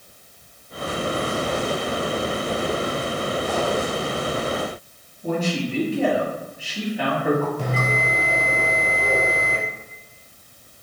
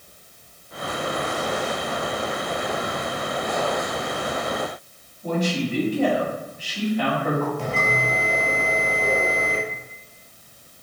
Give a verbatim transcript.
When she did get up, she found her